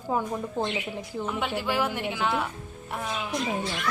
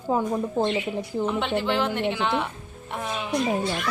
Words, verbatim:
Phone കൊണ്ട് പോയില്ല, പിന്നെ ക്യൂ ഉണ്ടായില്ല.